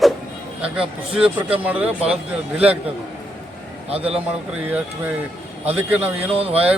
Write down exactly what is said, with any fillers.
ಯಾಕಂದ್ರೆ ಪ್ರೊಸೀಜರ್ ಪ್ರಕಾರ ಮಾಡಿದ್ರೆ ಭಾಳ ಡಿಲೇ ಆಗ್ತದೆ. ಅದೆಲ್ಲ ಮಾಡ್ಬೇಕಾರೆ ಎಷ್ಟು ಅದಕ್ಕೆ ನಾವು ಏನೋ ಒಂದು ವಾಯ